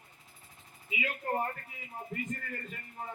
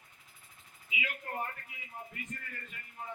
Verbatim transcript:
ఈ యొక్క వాటికి మా బీసీ రిజర్వేషన్ కూడా